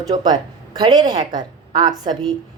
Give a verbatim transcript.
पर खड़े रहकर आप सभी